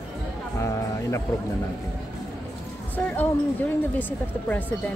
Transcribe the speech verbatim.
uh, in-approve na natin. Sir, um, during the visit of the President,